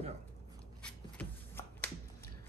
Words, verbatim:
Ja.